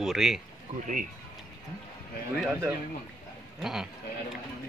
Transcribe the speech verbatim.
Gurih. Gurih. Gurih ada. Heeh.